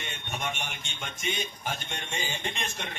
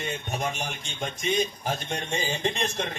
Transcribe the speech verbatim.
भंवर लाल की बच्ची अजमेर में एमबीबीएस कर रही है।